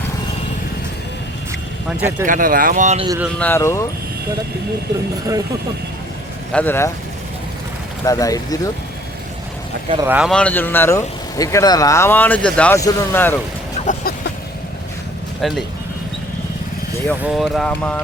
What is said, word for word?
అక్కడ రామానుజులు ఉన్నారు, కాదురా దాదా ఇద్దరు. అక్కడ రామానుజులు ఉన్నారు, ఇక్కడ రామానుజ దాసులు ఉన్నారు. రండి. జయ హో రామ.